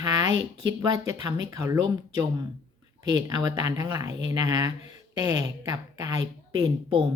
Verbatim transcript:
ท้ายคิดว่าจะทำให้เขาล่มจมเพจอวตารทั้งหลายนะคะแต่กลับกลายเป็นโป่ง